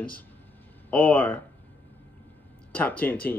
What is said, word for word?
or top ten teams.